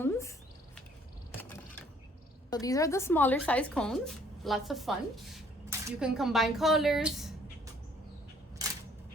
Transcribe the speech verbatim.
So these are the smaller size cones. Lots of fun. You can combine colors.